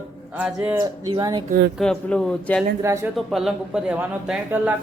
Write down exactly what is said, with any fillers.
આજે દીવાને પેલું ચેલેન્જ રાખ્યો તો પલંગ ઉપર રહેવાનો ત્રણ કલાક